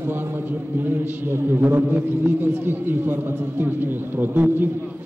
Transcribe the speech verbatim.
фармаджі п'ять як виробник лікарських і фармацевтичних продуктів